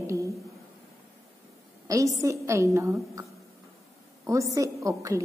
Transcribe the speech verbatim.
ऐ से ऐनक, ओ से ओखली।